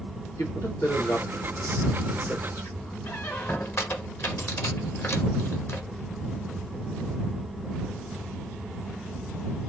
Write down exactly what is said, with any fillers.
You put a bit of water. That's it.